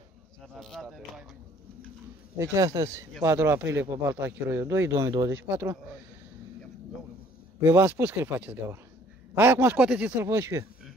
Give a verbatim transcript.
Deci astăzi, patru aprilie, pe Balta Chiroiu doi, două mii douăzeci și patru. Eu v-am spus că îl faceți gaură. Hai acum scoateți-l să-l văd și eu.